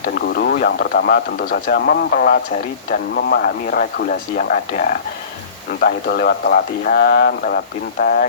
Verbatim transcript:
Dan guru yang pertama tentu saja mempelajari dan memahami regulasi yang ada. Entah itu lewat pelatihan, lewat bintek,